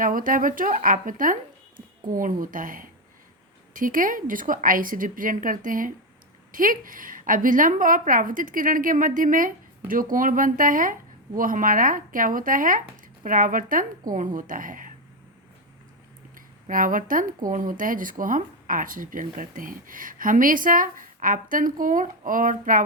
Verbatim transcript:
क्या होता है बच्चों? आपतन कोण होता है, ठीक है, जिसको आई से रिप्रेजेंट करते हैं। ठीक, अभिलंब और परावर्तित किरण के मध्य में जो कोण बनता है वो हमारा क्या होता है? परावर्तन कोण होता है। परावर्तन कोण होता है जिसको हम आर से रिप्रेजेंट करते हैं। हमेशा आपतन कोण और